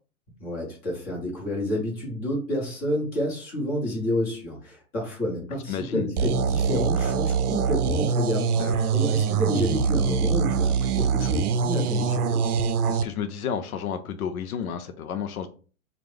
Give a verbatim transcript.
Ouais, tout à fait, hein. Découvrir les habitudes d'autres personnes casse souvent des idées reçues, hein. Parfois, même Ah, participer à j'imagine. des fêtes différentes change complètement ton regard. D'ailleurs, est-ce que tu as déjà vécu un moment où tu as appris quelque chose d'inattendu sur toi? C'est ce que je me disais en changeant un peu d'horizon, hein, ça peut vraiment changer